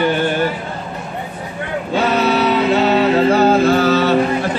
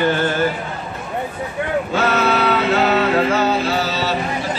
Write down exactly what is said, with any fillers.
La la la la la.